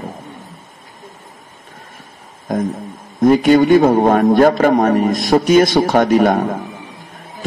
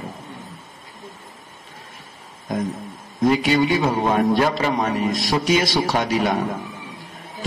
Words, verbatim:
जे केवली भगवान ज्याप्रमाणे स्वकीय सुखादीला